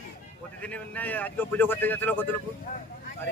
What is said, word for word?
প্রতিদিনই আজকে পুজো করতে যাচ্ছিল কত লোক।